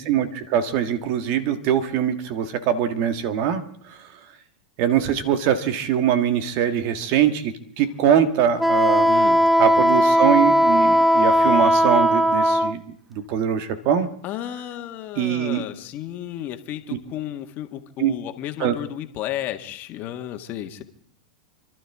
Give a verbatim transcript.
modificações, inclusive o teu filme que você acabou de mencionar. Eu não sei se você assistiu uma minissérie recente que, que conta a, a produção e, e a filmação de, desse, do Poderoso Chefão. Ah, e, sim, é feito com o, o, o mesmo ator do Whiplash. Ah, sei, sei.